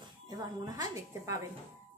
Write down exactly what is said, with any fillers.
এবার মনে হয় দেখতে পাবেন।